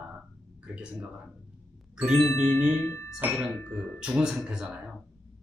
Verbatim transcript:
그렇게 생각을 합니다. 그린빈이 사실은 그 죽은 상태잖아요.